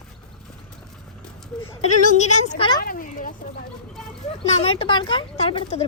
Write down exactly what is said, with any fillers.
একটু লুঙ্গি ডান্স করো না, আমার একটু বার কর, তারপরে তোদের